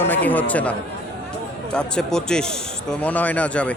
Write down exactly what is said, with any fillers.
নাকি হচ্ছে না, চাচ্ছে পঁচিশ, তো মনে হয় না যাবে।